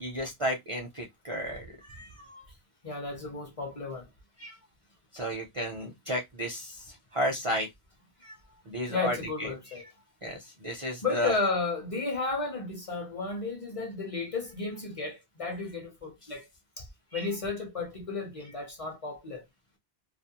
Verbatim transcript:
You just type in fit curl. Yeah, that's the most popular one. So you can check this her site. These yeah, are it's a the good games. Website. Yes, this is But the uh, they have a disadvantage is that the latest games you get, that you get for like when you search a particular game that's not popular,